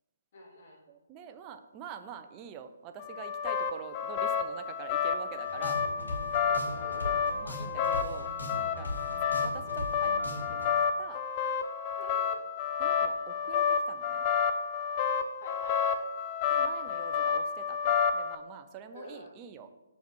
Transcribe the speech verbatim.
でまあまあまあいいよ、私が行きたいところのリストの中から行けるわけだからまあいいんだけど、なんか私ちょっと早めに行きました。でこの子は遅れてきたのね。で前の用事が押してたと。でまあまあそれもいいいいよ。